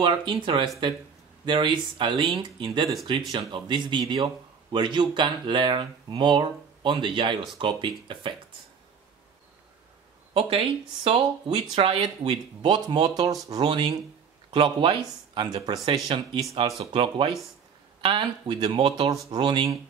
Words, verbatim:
you are interested, there is a link in the description of this video where you can learn more on the gyroscopic effect. Okay, so we tried with both motors running clockwise, and the precession is also clockwise, and with the motors running